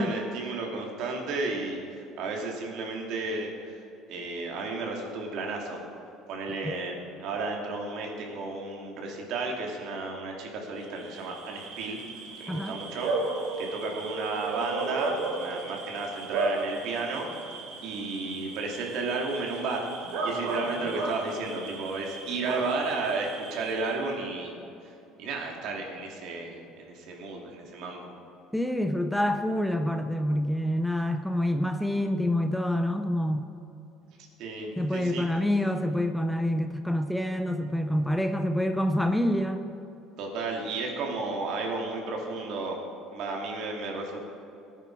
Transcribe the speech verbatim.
el estímulo constante y a veces simplemente eh, a mí me resulta un planazo. Ponele, ahora dentro de un mes tengo un recital que es una, una chica solista que se llama Anne Spill, que me gusta mucho, que toca con una banda, más que nada centrada en el piano, y presenta el álbum en un bar. Y es literalmente lo que estabas diciendo, tipo, es ir al bar a escuchar el álbum y, y nada, estar en ese, en ese mood, en ese mambo. Sí, disfrutar a full aparte, porque nada, es como más íntimo y todo, ¿no? Como sí, se puede sí, ir sí. con amigos, se puede ir con alguien que estás conociendo, se puede ir con pareja, se puede ir con familia. Total, y es como algo muy profundo, a mí me, me resulta